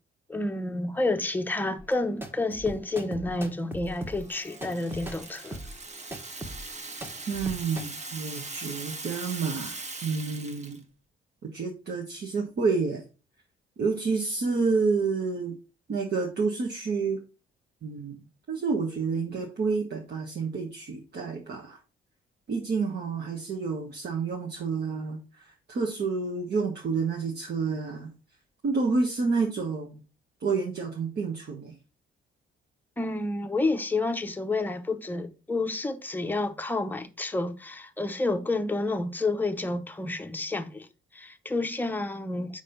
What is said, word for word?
嗯，会有其他更更先进的那一种 A I 可以取代这个电动车。嗯，我觉得嘛，嗯，我觉得其实会耶，尤其是那个都市区，嗯，但是我觉得应该不会一百八先被取代吧。毕竟哈、还是有商用车啊、特殊用途的那些车啊，更多会是那种多元交通并存诶。嗯，我也希望其实未来不止不是只要靠买车，而是有更多那种智慧交通选项，就像